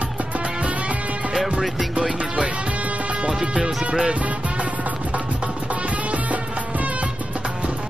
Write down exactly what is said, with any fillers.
Everything going his way. Martin feels the breath.